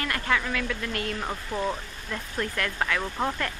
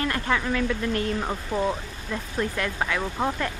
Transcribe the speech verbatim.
I can't remember the name of what this place is, but I will pop it